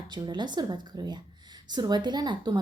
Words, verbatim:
आजच्या व्हिडिओला सुरुवात करूया. सुरुवातीला ना तुम्हाला